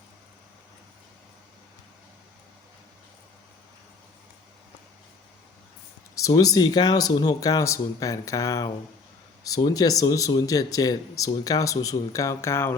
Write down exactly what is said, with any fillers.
ศูนย์ สี่ เก้า ศูนย์ หก เก้า ศูนย์ แปด เก้า ศูนย์ เจ็ด ศูนย์ ศูนย์ เจ็ด เจ็ด ศูนย์ เก้า ศูนย์ ศูนย์ เก้า เก้า